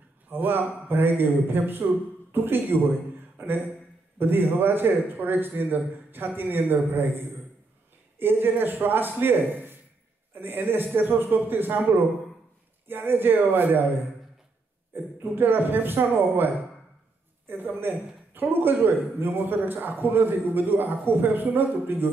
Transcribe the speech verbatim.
હવા ભરાઈ ગઈ હોય, ફેફસું તૂટી ગયું હોય અને બધી હવા છે થોરેક્સની અંદર, છાતીની અંદર ભરાઈ ગઈ હોય, એ જેને શ્વાસ લે અને એને સ્ટેથોસ્કોપથી સાંભળો ત્યારે જે અવાજ આવે એ તૂટેલા ફેફસાનો અવાજ, એ તમને થોડુંક જ હોય. ન્યુમોથોરેક્સ આખું નથી, બધું આખું ફેફસું ન તૂટી ગયું.